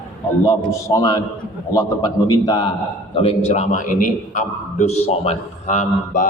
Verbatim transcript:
Allahus Somad. Allah tempat meminta. Kalau yang ceramah ini Abdus Somad, hamba